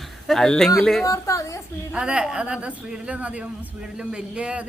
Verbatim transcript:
അല്ലെങ്കിൽ അതെ അതെ സ്പീഡിലൊന്നും അധികം സ്പീഡിലും വലിയ